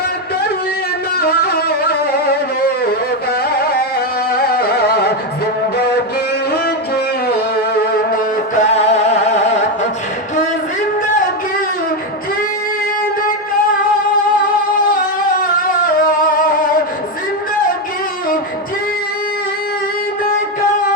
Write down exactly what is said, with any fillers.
(no speech)